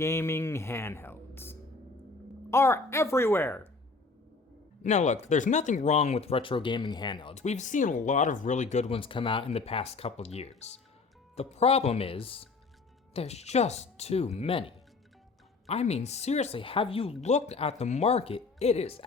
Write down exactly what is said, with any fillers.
gaming handhelds are everywhere. Now look, there's nothing wrong with retro gaming handhelds. We've seen a lot of really good ones come out in the past couple years. The problem is, there's just too many. I mean, seriously, have you looked at the market? It is